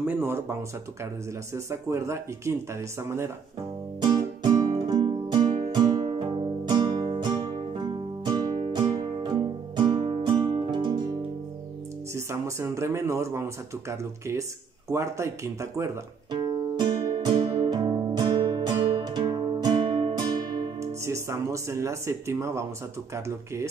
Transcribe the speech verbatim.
menor vamos a tocar desde la sexta cuerda y quinta de esta manera. Si estamos en re menor vamos a tocar lo que es cuarta y quinta cuerda. Si estamos en la séptima vamos a tocar lo que es